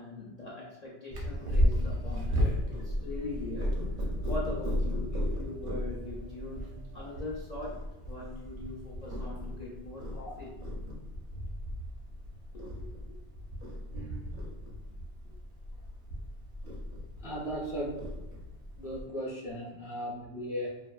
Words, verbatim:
and the expectation placed upon it is really weird. What about you? If you were given another shot, what would you focus on to get more of it? Uh, that's a good question. Uh, maybe.